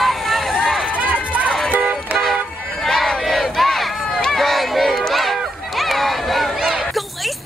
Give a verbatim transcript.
Cậu ấy